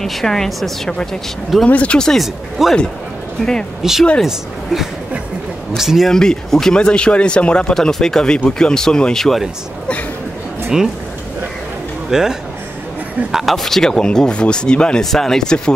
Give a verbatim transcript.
Insurance social protection. Ndio unamaliza chuo sasa hizi? Kweli? Ndio. Insurance. Usiniambie, ukimaliza insurance ya Morapa atanufaika vipi ukiwa msomi wa insurance? Hmm? Eh? Afu chika kwa nguvu, usijibane sana. It's a